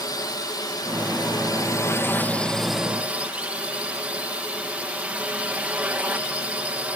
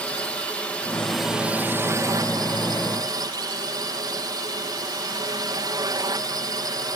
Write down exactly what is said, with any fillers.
(no speech)